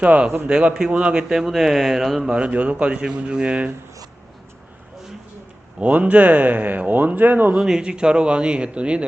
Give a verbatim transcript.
자, 그럼 내가 피곤하기 때문에 라는 말은 여섯 가지 질문 중에 언제, 언제 너는 일찍 자러 가니? 했더니